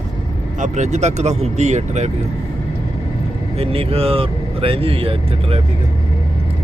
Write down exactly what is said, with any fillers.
ਆ ਬ੍ਰਿਜ ਤੱਕ ਤਾਂ ਹੁੰਦੀ ਹੈ ਟ੍ਰੈਫਿਕ, ਇੰਨੀ ਕੁ ਰਹਿੰਦੀ ਹੋਈ ਹੈ ਇੱਥੇ ਟ੍ਰੈਫਿਕ।